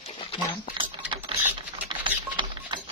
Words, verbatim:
Ja.